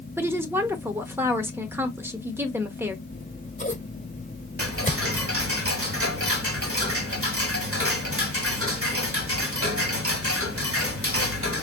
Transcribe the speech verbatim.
But it is wonderful what flowers can accomplish if you give them a fair...